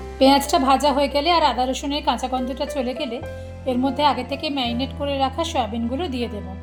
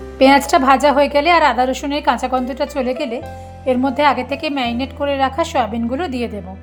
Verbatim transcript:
পেঁয়াজটা ভাজা হয়ে গেলে আর আদা রসুনের কাঁচা গন্ধটা চলে গেলে এর মধ্যে আগে থেকে ম্যারিনেট করে রাখা সয়াবিনগুলো দিয়ে দেব।